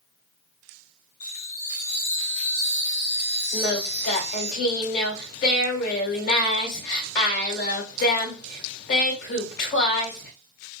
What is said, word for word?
Luca and Tino, they're really nice. I love them. They poop twice.